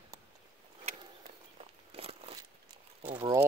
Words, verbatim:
Overall,